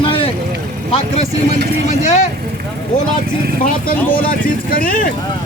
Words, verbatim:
ठाकरे मंत्री म्हणजे बोलाचीच भात आणि बोलाचीच कडी